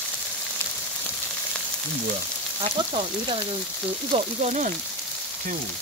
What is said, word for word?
이건 뭐야? 아, 버터. 여기다가 그, 그 이거 이거는 새우.